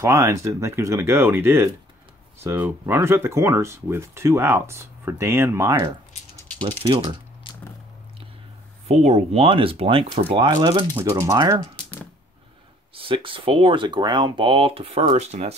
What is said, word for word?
Kleins didn't think he was going to go, and he did. So runners at the corners with two outs for Dan Meyer, left fielder. four one is blank for Blyleven. We go to Meyer. six four is a ground ball to first, and that's